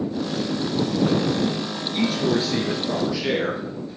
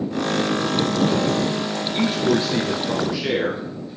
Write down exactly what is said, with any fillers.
Each will receive his proper share.